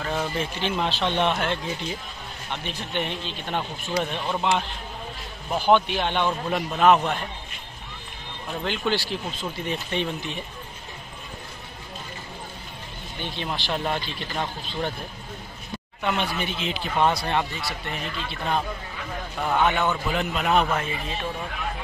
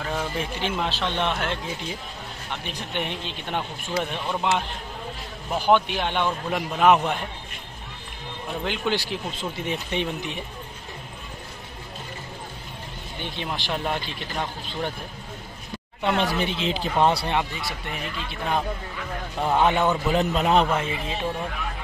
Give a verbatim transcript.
और बेहतरीन माशाल्लाह है गेट। ये आप देख सकते हैं कि कितना खूबसूरत है और बहुत ही आला और बुलंद बना हुआ है और बिल्कुल इसकी खूबसूरती देखते ही बनती है। देखिए माशाल्लाह कि कितना खूबसूरत है। हम अजमेरी गेट के पास हैं, आप देख सकते हैं कि कितना आला और बुलंद बना हुआ है ये गेट। और